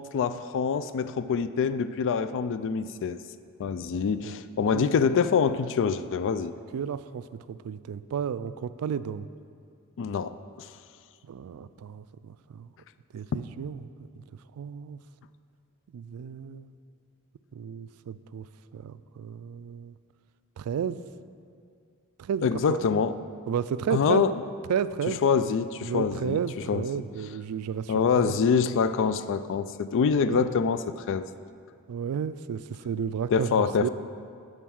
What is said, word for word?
la France métropolitaine depuis la réforme de deux mille seize? Vas-y. On m'a dit que tu étais fort en culture G. Vas-y. Que la France métropolitaine, pas, on compte pas les D O M. Non. Euh, attends, ça doit faire des régions de France. Isère, euh, ça doit faire euh, treize. treize. Exactement. Ah bah, c'est treize, Ah, treize, treize, tu treize. choisis, tu Ouais, choisis, treize, tu choisis. treize, je, je reste sur treize. Vas-y, je la compte, je la compte. C'est- Oui, exactement, c'est treize. Ouais, c'est c'est- c'est le T'es braquage fort, t'es fort. boursier.